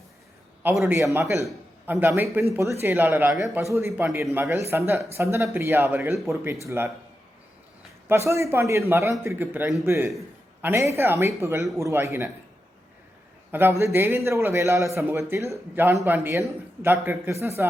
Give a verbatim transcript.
அவருடைய மகள், அந்த அமைப்பின் பொதுச் செயலாளராக பசுபதி பாண்டியன் மகள் சந்த சந்தனப்பிரியா அவர்கள் பொறுப்பேற்றுள்ளார். பசுபதி பாண்டியன் மரணத்திற்கு பின்பு அநேக அமைப்புகள் உருவாகின. அதாவது தேவேந்திரகுல வேளாளர் சமூகத்தில் ஜான் பாண்டியன், டாக்டர் கிருஷ்ணசாமி